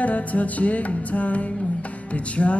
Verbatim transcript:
Gotta touch it in time. They try